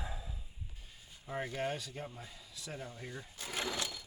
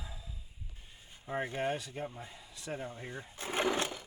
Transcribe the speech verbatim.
Alright guys, I got my set out here.